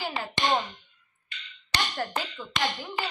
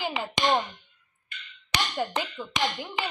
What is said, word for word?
na tom, taka dikku kadinge